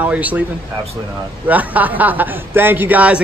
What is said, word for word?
While you're sleeping? Absolutely not. Thank you guys.